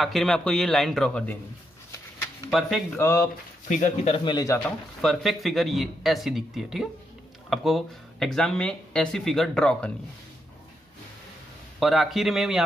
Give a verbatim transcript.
आखिर में आपको ये लाइन ड्रॉ कर देनी। परफेक्ट फिगर की तरफ मैं ले जाता हूँ। परफेक्ट फिगर ये ऐसी दिखती है, ठीक है। आपको एग्जाम में ऐसी फिगर ड्रॉ करनी है और आखिर में यहाँ